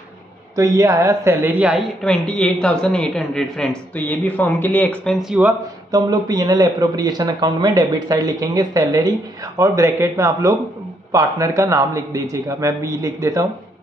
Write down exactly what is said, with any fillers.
तो ये आया सैलरी आई twenty eight thousand eight hundred friends. तो ये भी फर्म के लिए एक्सपेंस ही हुआ। तो हम लोग P N L appropriation account में डेबिट साइड लिखेंगे सैलरी और ब्रैकेट में आप लोग पार्टनर का नाम लिख दीजिएगा। मैं बी लिख देता हूँ।